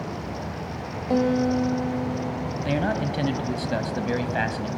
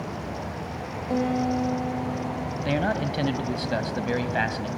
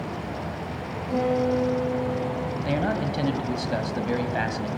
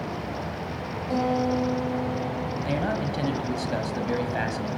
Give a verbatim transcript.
They are not intended to discuss the very fascinating